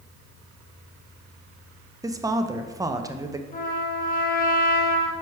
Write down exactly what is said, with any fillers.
His father fought under the